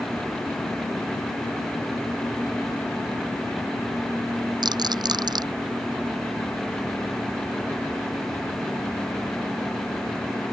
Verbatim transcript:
(no speech)